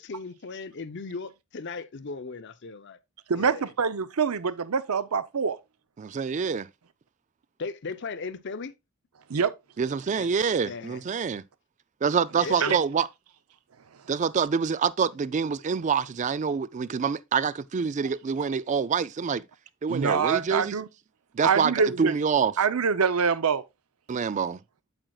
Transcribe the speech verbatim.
team playing in New York tonight is going to win, I feel like. The Mets are playing in Philly, but the Mets are up by four. I'm saying, yeah. They they playing in Philly? Yep. Yes, I'm saying, yeah. You know what I'm saying? That's what that's yeah. what I thought. What, that's what I thought. There was. I thought the game was in Washington. I know because my I got confused. He said they, they wearing they all whites. I'm like, they wearing no, their away jerseys. I, I knew, that's I why it threw me off. I knew they was at Lambeau. Lambeau.